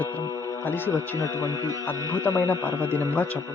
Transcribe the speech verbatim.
కలిసి వచ్చినటువంటి అద్భుతమైన పర్వదినంగా చెప్పవచ్చు.